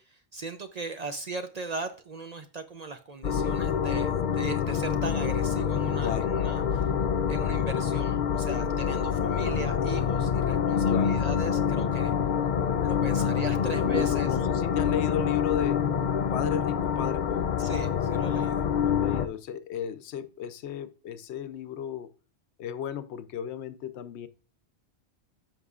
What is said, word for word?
Siento que a cierta edad uno no está como en las condiciones de de de ser tan agresivo en una en Claro, una en una inversión. O sea, teniendo familia, hijos y claro. responsabilidades, creo que lo pensarías tres No veces. sé si te has leído el libro de Padre Rico, Padre Pobre. Sí, sí lo he leído. Lo has leído. Ese, ese, ese, ese libro es bueno porque obviamente también